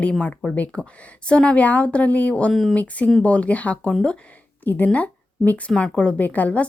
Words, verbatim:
Ready ಮಾಡ್ಕೊಳ್ಬೇಕು. So ನಾವು ಯಾವುದರಲ್ಲಿ ಒಂದು ಮಿಕ್ಸಿಂಗ್ ಬೌಲ್ಗೆ ಹಾಕ್ಕೊಂಡು ಇದನ್ನು ಮಿಕ್ಸ್ ಮಾಡ್ಕೊಳ್ಬೇಕಲ್ವ.